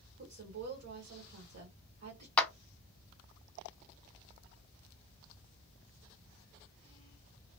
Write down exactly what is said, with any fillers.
Put some boiled rice on a platter. Add the